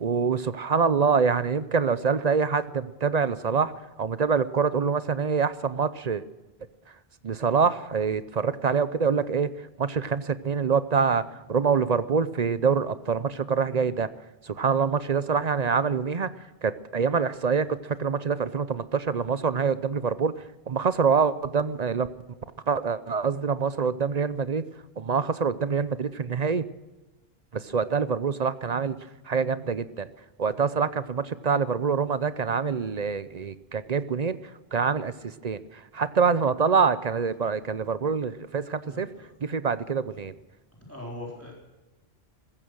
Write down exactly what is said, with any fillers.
وسبحان الله يعني يمكن لو سألت أي حد متابع لصلاح أو متابع للكرة تقول له مثلا إيه أحسن ماتش لصلاح إيه اتفرجت عليه وكده، يقول لك إيه ماتش الخمسة اتنين اللي هو بتاع روما وليفربول في دوري الأبطال، الماتش اللي كان رايح جاي ده. سبحان الله الماتش ده صراحة يعني عمل يوميها، كانت أيامها الإحصائية كنت فاكر الماتش ده في ألفين وتمنتاشر لما وصلوا نهائي قدام ليفربول. هم خسروا اه قدام آه، لما خ- آه، قصدي لما وصلوا قدام ريال مدريد، هم اه خسروا قدام ريال مدريد في النهائي. بس وقتها ليفربول صلاح كان عامل حاجه جامده جدا. وقتها صلاح كان في الماتش بتاع ليفربول وروما ده كان عامل آه، كان جايب جونين وكان عامل اسيستين. حتى بعد ما طلع كان كان ليفربول فاز خمسة صفر، جه فيه بعد كده جونين. هو